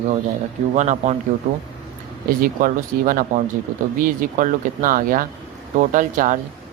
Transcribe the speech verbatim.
हो जाएगा Q one upon Q two is equal to C one upon C to. तो we is equal to कितना आ गया, total charge